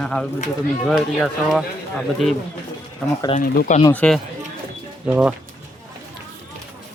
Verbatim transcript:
આ બધું તમે જોઈ રહ્યા છો, આ બધી રમકડાની દુકાનો છે. જો